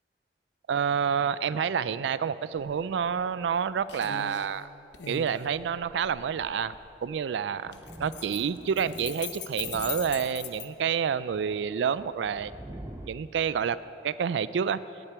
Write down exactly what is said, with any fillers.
Ờ, em thấy là hiện nay có một cái xu hướng nó nó rất là kiểu như là em thấy nó nó khá là mới lạ, cũng như là nó chỉ trước đó em chỉ thấy xuất hiện ở ờ, những cái ờ, người lớn hoặc là những cái gọi là các cái hệ trước á,